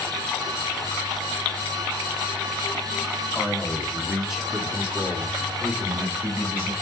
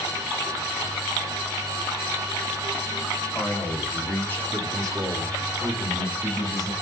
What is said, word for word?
Finally, we reach the control. We can use B B B B